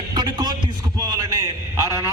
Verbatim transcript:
ఎక్కడికో తీసుకుపోవాలనే